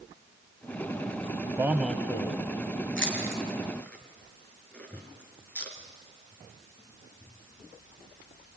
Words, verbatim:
Bamako.